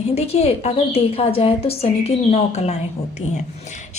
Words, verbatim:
हैं। देखिए, अगर देखा जाए तो शनि की नौ कलाएं होती हैं।